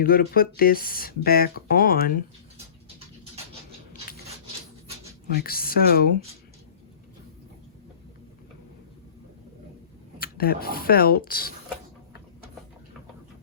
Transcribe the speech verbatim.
You go to put this back on, like so. That felt